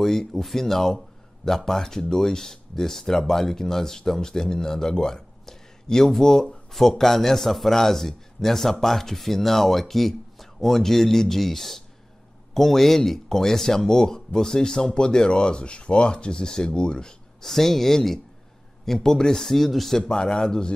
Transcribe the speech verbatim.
Foi o final da parte dois desse trabalho que nós estamos terminando agora. E eu vou focar nessa frase, nessa parte final aqui, onde ele diz: com ele, com esse amor, vocês são poderosos, fortes e seguros. Sem ele, empobrecidos, separados e